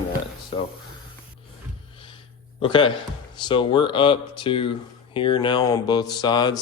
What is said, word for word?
that. So, okay, so we're up to here now on both sides.